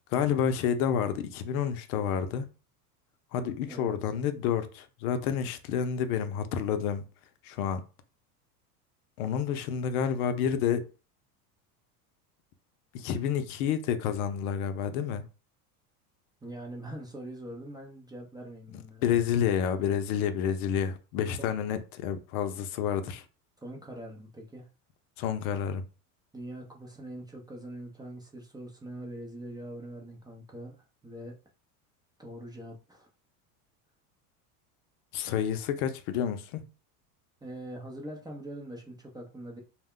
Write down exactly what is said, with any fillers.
Galiba şeyde vardı. iki bin on üçte vardı. Hadi üç Evet. oradan de dört. Zaten eşitlendi benim hatırladığım şu an. Onun dışında galiba bir de iki bin ikiyi de kazandılar galiba değil mi? Yani ben soruyu sordum. Ben cevap vermeyeyim bunlara. Brezilya ya, Brezilya Brezilya. Beş Son, tane net ya, fazlası vardır. son karar mı peki? Son kararım. Dünya Kupası'nı en çok kazanan ülke hangisidir sorusuna Brezilya cevabını verdin kanka. Ve doğru cevap. Sayısı kaç biliyor musun? Ee, hazırlarken biliyordum da şimdi çok aklımda değil.